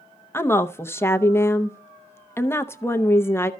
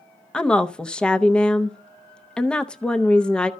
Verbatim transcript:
I'm awful shabby, ma'am, and that's one reason I